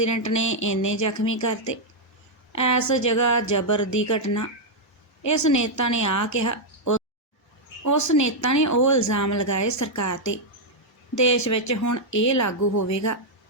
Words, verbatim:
Accident ਨੇ ਇੰਨੇ ਜ਼ਖਮੀ ਕਰਤੇ। ਇਸ ਜਗ੍ਹਾ ਜ਼ਬਰ ਦੀ ਘਟਨਾ। ਇਸ ਨੇਤਾ ਨੇ ਆ ਕਿਹਾ। ਉਸ ਨੇਤਾ ਨੇ ਉਹ ਇਲਜ਼ਾਮ ਲਗਾਏ ਸਰਕਾਰ 'ਤੇ। ਦੇਸ਼ ਵਿੱਚ ਹੁਣ ਇਹ ਲਾਗੂ ਹੋਵੇਗਾ